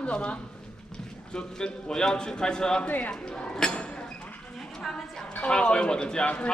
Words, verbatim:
走吗？就跟我要去开车啊。对呀、啊。你还跟他们讲。他回我的家。